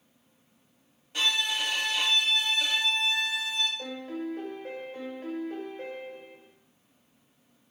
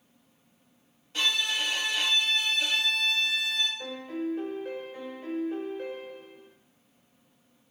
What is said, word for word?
(no speech)